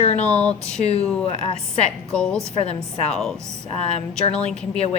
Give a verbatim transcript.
journal to uh, set goals for themselves. Um, journaling can be a way